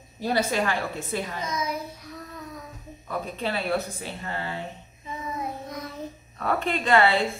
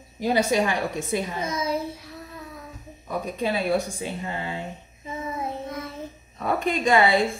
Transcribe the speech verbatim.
You wanna say hi? Okay, say hi. Hi. Hi. Okay, Kenna, you also say hi. Hi. Hi. Okay, guys.